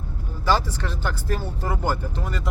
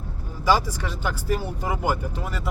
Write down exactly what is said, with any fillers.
дати, скажімо так, стимул до роботи. То вони там